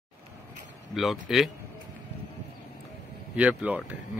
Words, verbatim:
Block ए, ये plot है।